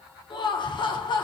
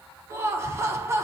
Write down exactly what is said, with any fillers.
(no speech)